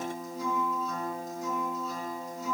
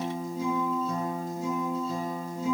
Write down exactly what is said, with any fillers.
(no speech)